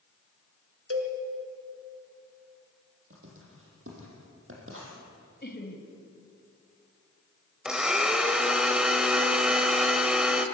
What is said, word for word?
(no speech)